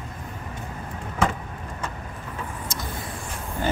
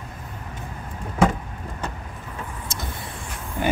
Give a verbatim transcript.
(no speech)